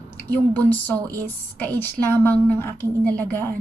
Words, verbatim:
yung bunso is ka-age lamang ng aking inalagaan.